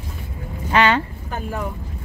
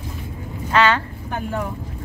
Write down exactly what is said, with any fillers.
Ah? Talo.